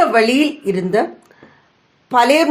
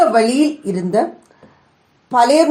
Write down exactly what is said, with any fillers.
வழியில் இருந்த பழைய